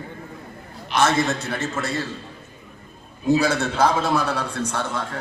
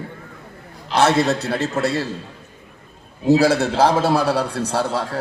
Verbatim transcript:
ஆகியவற்றின் அடிப்படையில் உங்களது திராவிட மாடல் அரசின் சார்பாக